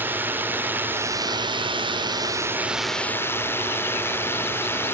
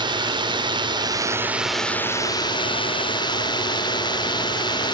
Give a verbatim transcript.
(no speech)